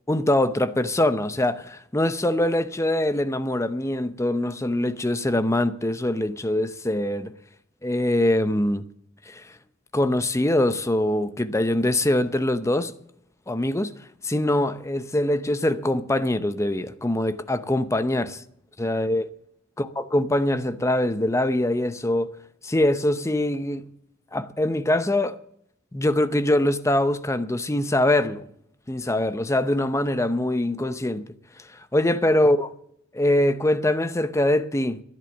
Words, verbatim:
junto a otra persona. O sea, no es solo el hecho del enamoramiento, no es solo el hecho de ser amantes o el hecho de ser em, conocidos o que haya un deseo entre los dos o amigos, sino es el hecho de ser compañeros de vida, como de acompañarse, o sea, de cómo acompañarse a través de la vida y eso, sí, eso sí, a- en mi caso, yo creo que yo lo estaba buscando sin saberlo, sin saberlo, o sea, de una manera muy inconsciente. Oye, pero eh, cuéntame acerca de ti.